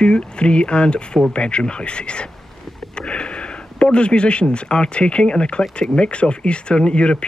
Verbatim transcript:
two, three and four bedroom houses. Borders musicians are taking an eclectic mix of Eastern European